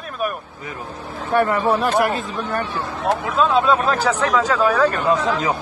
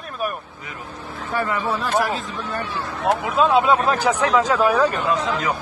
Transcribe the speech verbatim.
Değil mi dayı? Buyur oğlum. Dayı ben bu ondan çekiz bilmem ki. Buradan abla buradan kessek bence daire gir. Yok.